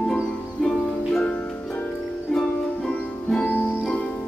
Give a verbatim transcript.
(no speech)